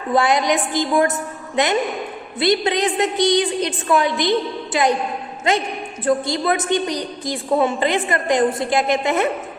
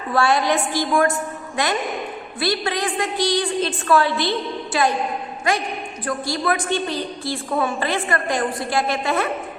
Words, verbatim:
wireless keyboards. Then we press the keys, it's called the type, right? जो keyboards की keys को हम press करते हैं उसे क्या कहते हैं?